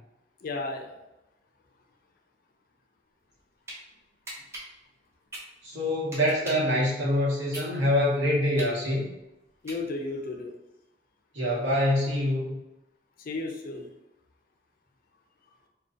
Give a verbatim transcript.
Yeah. So that's the nice conversation. Have a great day, Yasin. You too. You too. Do. Yeah, bye. See you. See you soon.